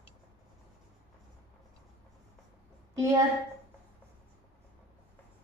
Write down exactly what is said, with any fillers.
Clear?